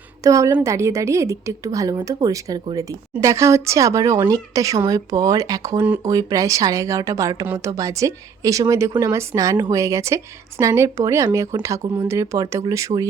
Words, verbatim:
তো ভাবলাম দাঁড়িয়ে দাঁড়িয়ে এদিকটা একটু ভালো মতো পরিষ্কার করে দিই। দেখা হচ্ছে আবারও অনেকটা সময় পর। এখন ওই প্রায় সাড়ে এগারোটা বারোটা মতো বাজে। এই সময় দেখুন আমার স্নান হয়ে গেছে। স্নানের পরে আমি এখন ঠাকুর মন্দিরের পর্দাগুলো সরিয়ে